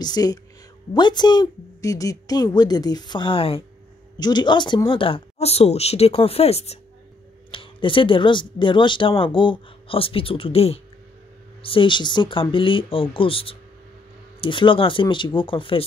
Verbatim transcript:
say wetin be the thing wey dem dey find Judy Austin mother. Also she dey confessed. They say they rush they rush that one go hospital today. Say she seen Kambili or ghost. They flog her and say make she go confess.